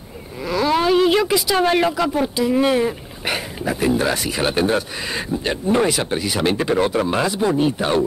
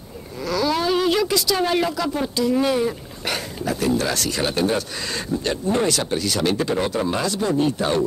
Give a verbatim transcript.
Ay, yo que estaba loca por tener. La tendrás, hija, la tendrás. No esa precisamente, pero otra más bonita aún.